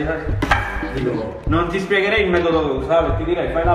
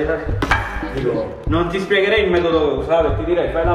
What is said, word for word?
Non ti spiegherei il metodo che usare, ti direi fai la